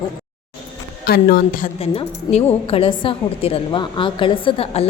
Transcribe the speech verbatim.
ಅನ್ನೋವಂಥದ್ದನ್ನು ನೀವು ಕಳಸ ಹೂಡ್ತಿರಲ್ವ, ಆ ಕಳಸದ ಅಲ